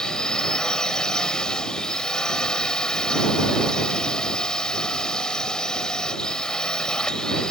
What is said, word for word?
(no speech)